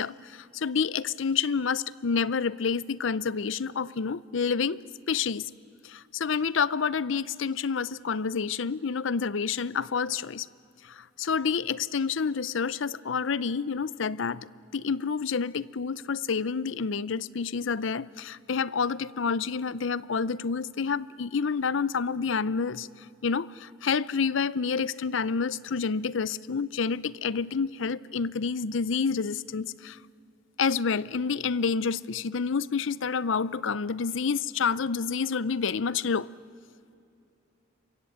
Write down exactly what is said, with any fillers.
So de-extinction must never replace the conservation of you know living species. So when we talk about the de-extinction versus conservation, you know conservation, a false choice. So de-extinction research has already you know said that the improved genetic tools for saving the endangered species are there. They have all the technology and they have all the tools. They have e- even done on some of the animals, you know help revive near extinct animals through genetic rescue. Genetic editing help increase disease resistance as well in the endangered species. The new species that are about to come, the disease chance of disease will be very much low.